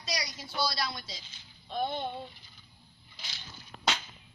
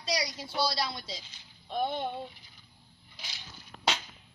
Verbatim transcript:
There, you can swallow it down with it. Oh.